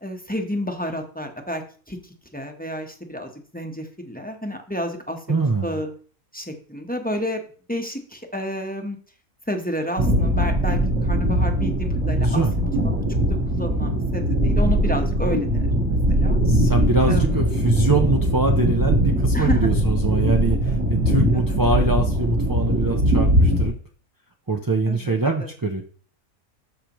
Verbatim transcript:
Eee, sevdiğim baharatlarla, belki kekikle veya, işte, birazcık zencefille, hani, birazcık Asya Hımm. mutfağı şeklinde, böyle, değişik, emm, sebzeleri aslında ber belki karnabahar bildiğim kadarıyla Güzel. Asya mutfağında çok da kullanılan bir sebze değil. Onu birazcık öyle denerim mesela. Sen birazcık o Emm füzyon mutfağı denilen bir kısma giriyorsun o zaman. Yani, eee, Türk Evet. mutfağıyla Asya mutfağını biraz çarpıştırıp ortaya yeni Evet, şeyler mi evet. çıkarıyor